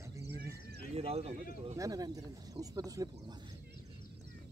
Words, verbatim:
अभी ये भी ये डाल दो ना, नहीं नहीं उस पर तो स्लिप होगा।